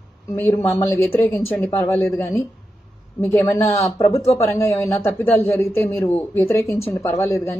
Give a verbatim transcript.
మీరు మమ్మల్ని వ్యతిరేకించండి, పర్వాలేదు. కానీ మీకు ఏమైనా ప్రభుత్వ పరంగా ఏమైనా తప్పిదాలు జరిగితే మీరు వ్యతిరేకించండి, పర్వాలేదు. కానీ